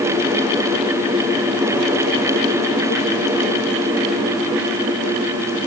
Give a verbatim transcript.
(no speech)